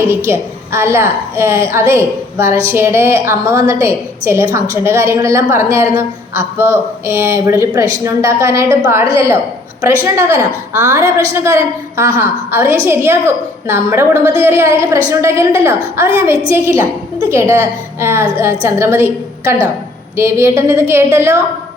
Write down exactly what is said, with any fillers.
ഇരിക്കുക. അല്ല അതെ, വർഷയുടെ അമ്മ വന്നിട്ടേ ചില ഫംഗ്ഷൻ്റെ കാര്യങ്ങളെല്ലാം പറഞ്ഞായിരുന്നു. അപ്പോൾ ഇവിടെ ഒരു പ്രശ്നം ഉണ്ടാക്കാനായിട്ട് പാടില്ലല്ലോ. പ്രശ്നം ഉണ്ടാക്കാനോ? ആരാ പ്രശ്നക്കാരൻ? ആഹാ, അവർ ഞാൻ ശരിയാക്കും. നമ്മുടെ കുടുംബത്തിൽ കയറി ആരെങ്കിലും പ്രശ്നം ഉണ്ടാക്കിയാലുണ്ടല്ലോ അവർ ഞാൻ വെച്ചേക്കില്ല. ഇത് കേട്ട് ചന്ദ്രമതി കണ്ടോ, രവിയേട്ടൻ ഇത് കേട്ടല്ലോ.